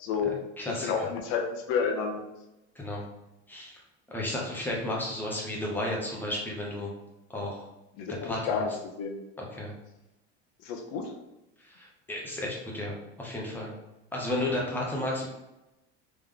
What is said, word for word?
So, ich kann Klasse. auch an die Zeiten früher erinnern. Genau. Aber ich dachte, vielleicht magst du sowas wie The Wire zum Beispiel, wenn du auch Nee, das habe ich gar nicht Departed. gesehen. Okay. Ist das gut? Ja, ist echt gut, ja. Auf jeden Fall. Also wenn du Departed magst,